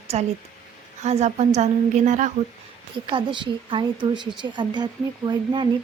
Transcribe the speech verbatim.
चालीत. आज आपण जाणून घेणार आहोत एकादशी आणि तुळशीचे आध्यात्मिक, वैज्ञानिक